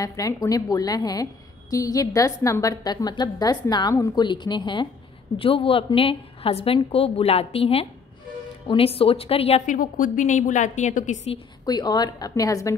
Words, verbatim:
friend, उन्हें बोलना है कि ये दस नंबर तक, मतलब दस नाम उनको लिखने हैं जो वो अपने हस्बैंड को बुलाती हैं, उन्हें सोचकर, या फिर वो खुद भी नहीं बुलाती हैं तो किसी कोई और अपने हस्बैंड